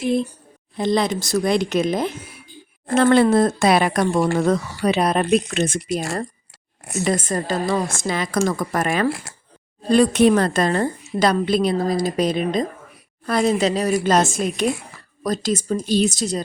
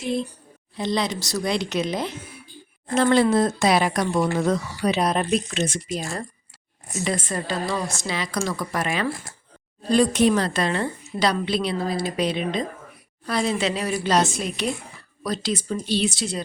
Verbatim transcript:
കുട്ടി എല്ലാവരും സുഖമായിരിക്കുമല്ലേ? നമ്മളിന്ന് തയ്യാറാക്കാൻ പോകുന്നത് ഒരു അറബിക് റെസിപ്പിയാണ്. ഡെസേർട്ടെന്നോ സ്നാക്കെന്നൊക്കെ പറയാം. ലുക്കീമാത്താണ്, ഡംപ്ലിംഗ് എന്നും ഇതിന് പേരുണ്ട്. ആദ്യം തന്നെ ഒരു ഗ്ലാസ്സിലേക്ക് ഒരു ടീസ്പൂൺ ഈസ്റ്റ് ചേർത്ത്